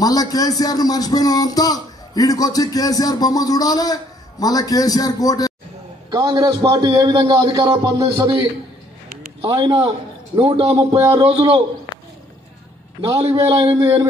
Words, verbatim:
మళ్ళా కేసీఆర్ ను మర్చిపోయినంతా ఈడికొచ్చి కేసీఆర్ బొమ్మ చూడాలి, మళ్ళా కేసీఆర్ కోటే. కాంగ్రెస్ పార్టీ ఏ విధంగా అధికారం పొందించని ఆయన నూట ముప్పై ఆరు రోజులు నాలుగు వేల ఎనిమిది